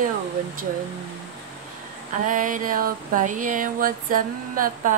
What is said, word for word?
有人证，爱了白眼，我怎么办？